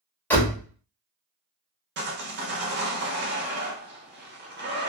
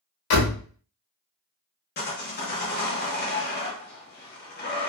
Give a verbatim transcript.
(no speech)